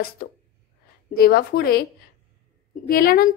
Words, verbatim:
असतो. देवापुढे गेल्यानंतर